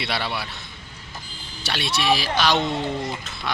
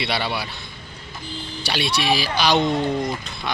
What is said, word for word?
তার আবার চালিয়েছে, আউট।